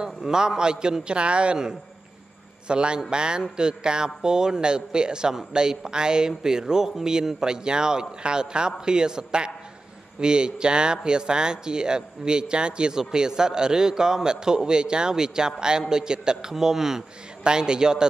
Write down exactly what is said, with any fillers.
nóm ở chun trơnสลายบ้านคือกาโปในเปียสำได้ไปปีรูปมีนประยาวหาทับเพียสตะเวียจ้าเพียซาจีเวียจ้าจีสุเพียสัตหรือก็แบบถูกเวียจ้าเวียจับแอมโดยจิตตะขมมแต่แต่ยอต